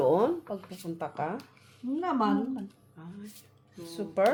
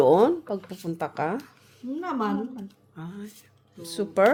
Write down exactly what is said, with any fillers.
doon pag pupunta ka? Naman. Ay, super.